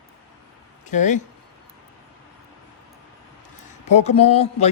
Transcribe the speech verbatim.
Okay. Poke them all like